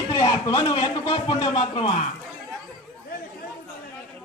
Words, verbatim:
నువ్వు ఎంత కోపం ఉండే మాత్రమా